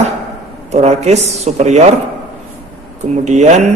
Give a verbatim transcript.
torakis superior, kemudian